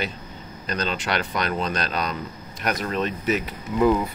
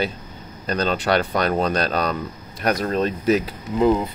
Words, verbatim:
and then I'll try to find one that um, has a really big move.